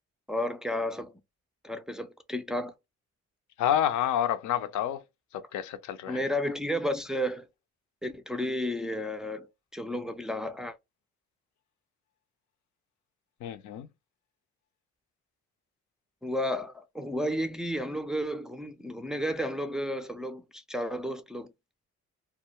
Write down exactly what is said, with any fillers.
और क्या सब, घर पे सब ठीक ठाक? हाँ हाँ, और अपना बताओ। सब कैसा चल रहा है? मेरा भी ठीक है, बस एक थोड़ी अ, जो हम लोग अभी ला अ, हम्म हम्म। हुआ हुआ ये कि हम लोग घूम घूमने गए थे, हम लोग सब लोग चारों दोस्त लोग।